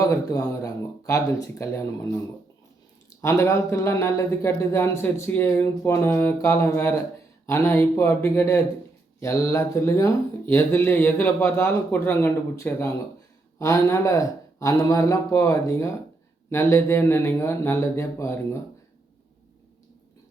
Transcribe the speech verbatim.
விவாகரத்து வாங்குறாங்க காதலிச்சு கல்யாணம் பண்ணவங்க. அந்த காலத்துலலாம் நல்லது கெட்டது அனுசரித்து போன காலம் வேறு. ஆனால் இப்போ அப்படி கிடையாது. எல்லாத்துலேயும் எதில் எதில் பார்த்தாலும் குற்றம் கண்டுபிடிச்சிடுறாங்க. அதனால் அந்த மாதிரிலாம் போகாதீங்க. நல்லதே நினைங்க, நல்லதே பாருங்க.